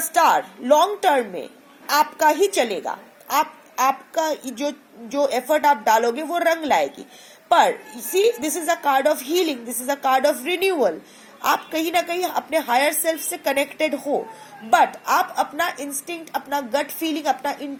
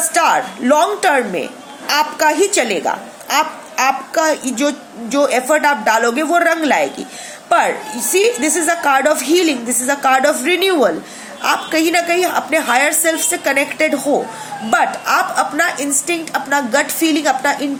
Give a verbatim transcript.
Star long term में आपका ही चलेगा, आप आपका जो जो एफर्ट आप डालोगे वो रंग लाएगी। पर see this is a card of healing, this is a card of renewal. आप कहीं ना कहीं अपने हायर सेल्फ से कनेक्टेड हो, बट आप अपना इंस्टिंक्ट, अपना गट फीलिंग, अपना